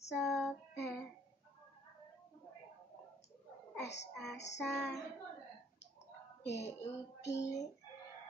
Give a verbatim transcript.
sepe S A S A B E P